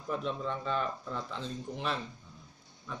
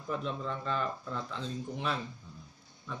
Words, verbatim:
apa dalam rangka perataan lingkungan.